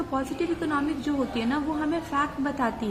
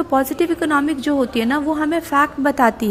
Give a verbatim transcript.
positive economic जो होती है ना, वो हमें फैक्ट बताती है